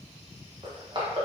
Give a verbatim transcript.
(no speech)